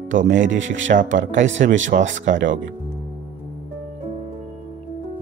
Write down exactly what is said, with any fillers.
तो मेरी शिक्षा पर कैसे विश्वास करोगे?